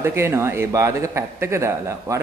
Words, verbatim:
බාධක එනවා. ඒ බාධක පැත්තක දාලා